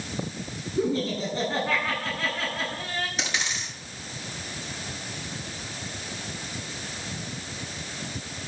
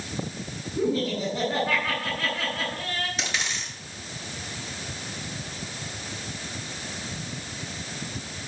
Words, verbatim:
(no speech)